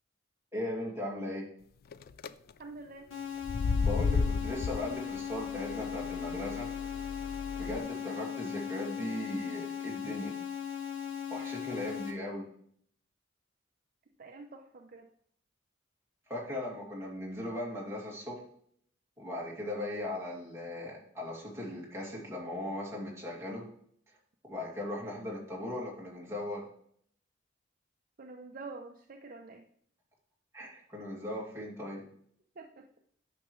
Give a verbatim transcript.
ايه يا بنتي عاملة ايه؟ الحمد لله. بقول لك كنت لسه بقلب في الصور بتاعتنا بتاعت المدرسة. بجد افتكرت الذكريات دي. ايه الدنيا؟ وحشتني الأيام دي قوي. كانت ايام تحفه بجد. فاكرة لما كنا بننزلوا بقى المدرسة الصبح، وبعد كده بقى ايه على ال على صوت الكاسيت لما هو مثلا بتشغله، وبعد كده نروح نحضر الطابور ولا كنا بنزوغ؟ كنا بنزوغ، مش فاكر ولا ايه؟ كنا بنزوغ فين طيب؟